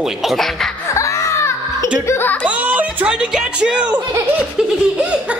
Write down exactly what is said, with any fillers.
Okay? Dude. Oh, he tried to get you!